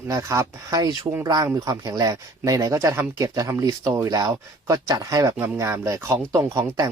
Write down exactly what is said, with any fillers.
นะครับให้ช่วงร่างมีความแข็งแรงไหนๆก็จะทำเก็บจะทำรีสโตร์อยู่แล้วก็จัดให้แบบงามๆเลยของตรงของแต่ง